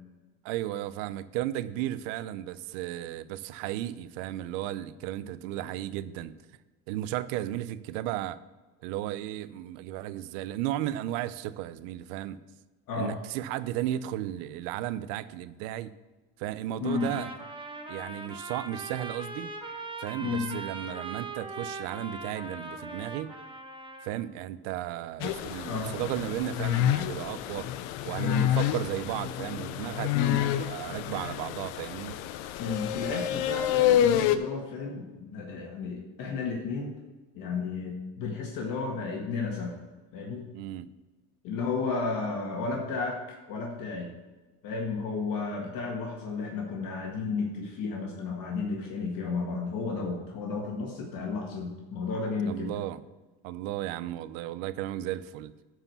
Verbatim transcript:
ايوه ايوه فاهم الكلام ده كبير فعلا، بس بس حقيقي فاهم اللي هو الكلام اللي انت بتقوله ده حقيقي جدا. المشاركه يا زميلي في الكتابه اللي هو ايه، اجيبها لك ازاي، نوع من انواع الثقه يا زميلي فاهم. انك اه. تسيب حد تاني يدخل العالم بتاعك الابداعي، فالموضوع ده يعني مش صعب مش سهل قصدي فاهم. بس لما لما انت تخش العالم بتاعي اللي في دماغي فاهم انت، الصداقه اللي ما بيننا فعلا هتبقى اقوى، وهنفكر زي بعض فاهم، والدماغ هتبقى راكبه على بعضها فاهمني. هي الفكرة في الموضوع فاهم، يعني احنا الاتنين يعني بنحس اللي هو بقى ابننا سوا، فاهمني؟ امم. اللي هو ولا بتاعك ولا بتاعي، فاهم؟ هو بتاع اللحظة اللي احنا كنا قاعدين نكتب فيها مثلا او قاعدين نتخانق فيها مع بعض، هو دوت هو دوت النص بتاع اللحظة دي. الموضوع ده جامد جدا. الله. الله يا عم، والله والله كلامك زي الفل.